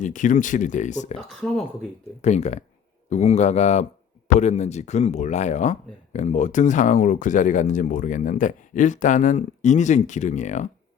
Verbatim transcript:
기름칠이 돼 있어요. 딱 하나만 거기 있대. 그러니까 누군가가 버렸는지 그건 몰라요. 네. 뭐 어떤 상황으로 그 자리에 갔는지 모르겠는데 일단은 인위적인 기름이에요.